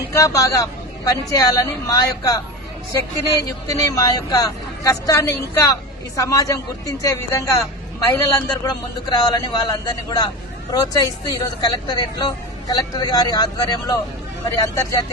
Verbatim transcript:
ఇంకా బాగా పనిచేయాలని మా యొక్క శక్తిని యుక్తిని మా యొక్క కష్టాన్ని ఇంకా ఈ సమాజం గుర్తించే విధంగా మహిళలందరూ కూడా ముందుకు రావాలని వాళ్ళందరినీ కూడా ప్రోత్సహిస్తూ ఈరోజు కలెక్టరేట్ లో కలెక్టర్ గారి ఆధ్వర్యంలో మరి అంతర్జాతీయ